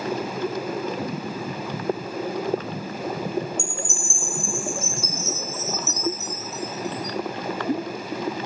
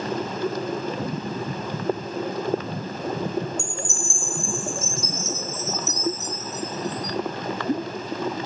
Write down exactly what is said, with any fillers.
(no speech)